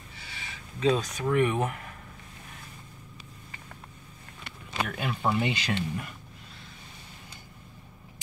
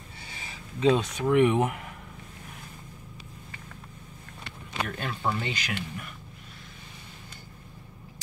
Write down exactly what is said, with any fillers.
go through your information.